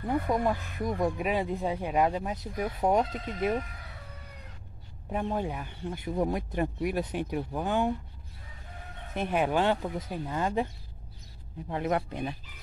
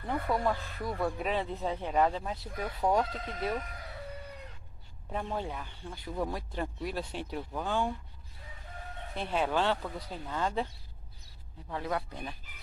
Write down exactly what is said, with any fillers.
Não foi uma chuva grande, exagerada, mas choveu forte que deu para molhar. Uma chuva muito tranquila, sem trovão, sem relâmpago, sem nada. Valeu a pena.